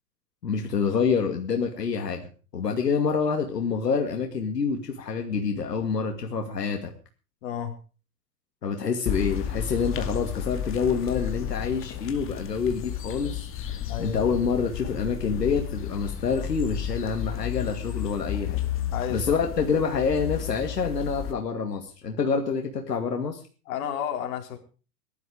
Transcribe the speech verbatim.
مش بتتغير قدامك اي حاجة، وبعد كده مرة واحدة تقوم مغير الاماكن دي وتشوف حاجات جديدة اول مرة تشوفها في حياتك. اه. فبتحس بايه؟ بتحس ان انت خلاص كسرت جو الملل اللي انت عايش فيه وبقى جو جديد خالص. انت ايوه. اول مرة تشوف الاماكن ديت تبقى مسترخي ومش شايل هم حاجة، لا شغل ولا اي حاجة. ايوه بس بقى صح. التجربة الحقيقية اللي نفسي اعيشها ان انا اطلع بره مصر. انت جربت انك انت تطلع بره مصر؟ انا اه انا سافرت